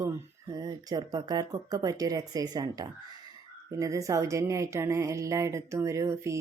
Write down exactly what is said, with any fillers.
ചെറുപ്പക്കാർക്കൊക്കെ പറ്റിയൊരു എക്സസൈസാണ് കേട്ടോ. പിന്നെ ഇത് സൗജന്യമായിട്ടാണ് എല്ലായിടത്തും ഒരു ഫീ